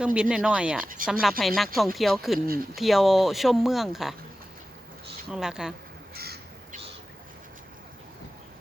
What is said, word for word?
เครื่องบินน้อยๆอ่ะสำหรับให้นักท่องเที่ยวขึ้นเที่ยวชมเมืองค่ะนั่นแหละค่ะ